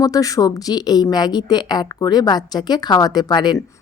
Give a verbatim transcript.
মতো সবজি এই ম্যাগিতে অ্যাড করে বাচ্চাকে খাওয়াতে পারেন।